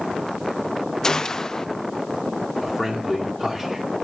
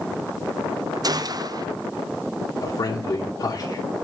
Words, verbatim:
a friendly posture.